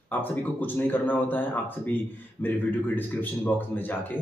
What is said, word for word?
आप सभी को कुछ नहीं करना होता है, आप सभी मेरे वीडियो के डिस्क्रिप्शन बॉक्स में जाके